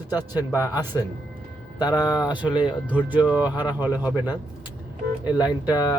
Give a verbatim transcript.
চাচ্ছেন বা আছেন তারা আসলে ধৈর্য হারা হলে হবে না। এই লাইনটা